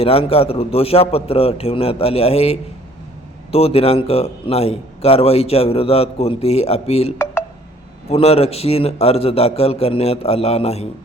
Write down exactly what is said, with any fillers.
दिनांकात दोषापत्र ठेवण्यात आले आहे तो दिनांक नाही। कारवाईच्या विरोधात कोणतेही अपील पुनरीक्षण अर्ज दाखल करण्यात आला नाही।